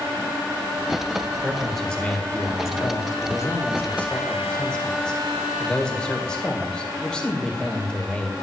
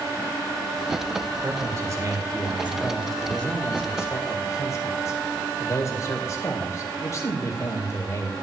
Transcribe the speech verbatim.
Hurricanes are named for uh, Arizona's historic coastlines. For those that serve the storms, which seem to be going their way